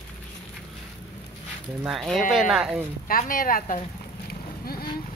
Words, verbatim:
Penake penake. Kamera to. Heeh.